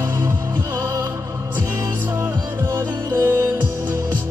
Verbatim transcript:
(no speech)